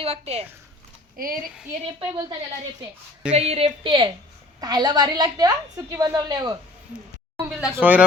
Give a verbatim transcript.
वागते हे रेपे बोलता त्याला रेपे ही रेपटी आहे खायला भारी लागते सुकी बनवल्यावर